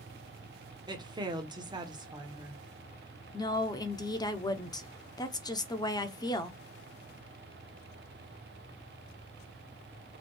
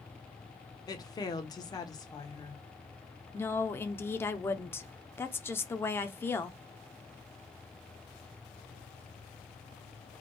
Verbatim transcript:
It failed to satisfy her. No, indeed I wouldn't. That's just the way I feel.